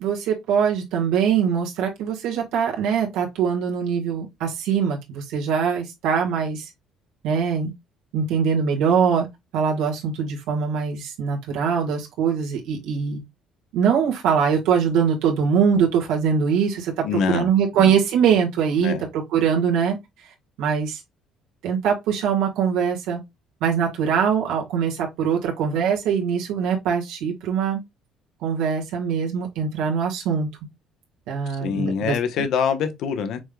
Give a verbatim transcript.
Você pode também mostrar que você já tá, né, tá atuando no nível acima, que você já está mais, né, entendendo melhor, falar do assunto de forma mais natural das coisas e e não falar: "Eu tô ajudando todo mundo, eu tô fazendo isso", você tá procurando Não. um reconhecimento aí, É. tá procurando, né, mas tentar puxar uma conversa mais natural, ao começar por outra conversa e nisso, né, partir pra uma conversa mesmo, entrar no assunto da da Sim, das é, ver se ele dá uma abertura, né.